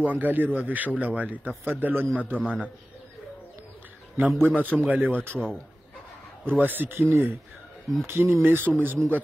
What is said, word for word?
Uangalie ruwa shaula wale. Tafadhali wanyima dhamana. Na mbwe matsomgale watu wao. Ruwa sikinie. Mkini meso Mwenyezi Mungu